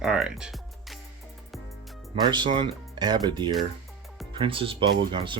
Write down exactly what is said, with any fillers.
All right. Marcelin Abadir, Princess Bubblegum. So